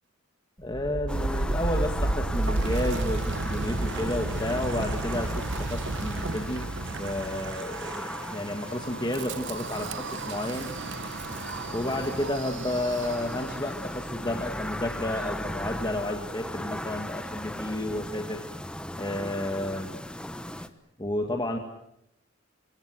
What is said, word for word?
آه، الأول بس أخلص من الامتياز وأشوف دنيتي كده وبتاع، وبعد كده أشوف تخصص مستقبلي. و- يعني لما أخلص امتياز أكون قررت على تخصص معين، وبعد كده هبقى همشي بقى في التخصص ده بقى كمذاكرة أو كمعادلة لو عايز أسافر مثلا أشد فيه وأسافر. آه، وطبعا